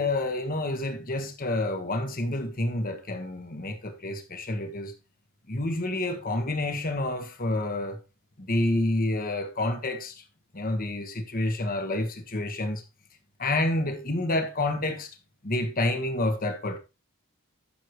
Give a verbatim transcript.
uh, you know, is it just uh, one single thing that can make a place special? It is usually a combination of uh, the uh, context, you know, the situation, our life situations, and in that context, the timing of that particular